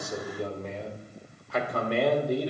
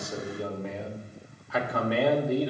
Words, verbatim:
said the young man. I command thee